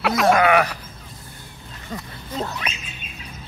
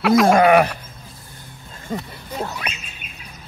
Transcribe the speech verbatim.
Ah.